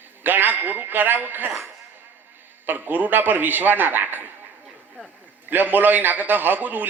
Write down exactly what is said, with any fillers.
ઘણા ગુરુ કરાવ ખરા પણ ગુરુના પર વિશ્વાસ ના રાખે એટલે બોલો એ નાખે તો હગું